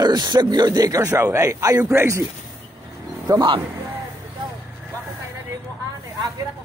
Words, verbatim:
Een stuk meer dik of zo. Hey, are you crazy? Come on.